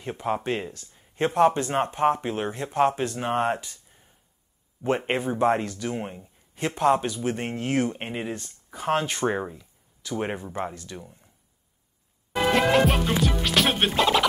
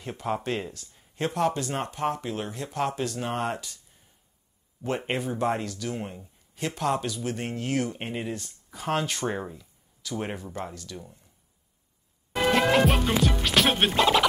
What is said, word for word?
hip-hop is. Hip-hop is not popular. Hip-hop is not what everybody's doing. Hip-hop is within you, and it is contrary to what everybody's doing. Welcome to the